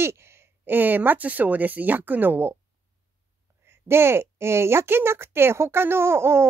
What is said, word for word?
えー、待つそうです。焼くのを。で、えー、焼けなくて他の